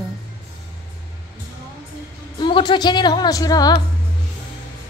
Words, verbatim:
Một con trôi trên đi là không là chuyện hả?